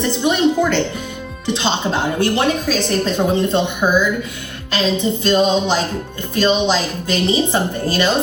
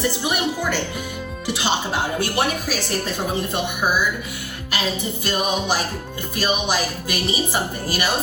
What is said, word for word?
It's really important to talk about it. We want to create a safe place for women to feel heard and to feel like feel like they need something, you know?